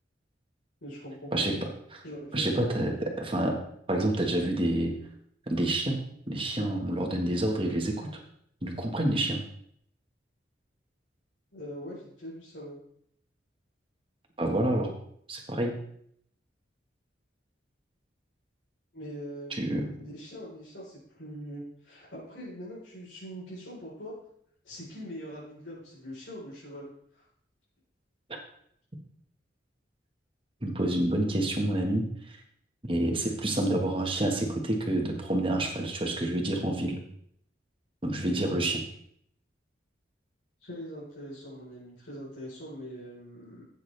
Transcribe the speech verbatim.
Je comprends Enfin, je pas. sais pas. Je, je je sais pas, t'as- t'as- enfin, par exemple, t'as déjà vu des, des chiens. Les chiens, on leur donne des ordres et ils les écoutent. Ils nous comprennent, les chiens. Euh, ouais, j'ai déjà vu ça, ouais. Bah voilà, alors, c'est pareil. Mais euh, Tu... les chiens, les chiens, c'est plus. Après, maintenant, tu suis une question pour toi. C'est qui le meilleur ami de l'homme? C'est le chien ou le cheval? me poses une bonne question, mon ami. Et c'est plus simple d'avoir un chien à ses côtés que de promener un cheval, tu vois ce que je veux dire, en ville. Donc je vais dire le chien. Très intéressant, mon ami, très intéressant, mais euh,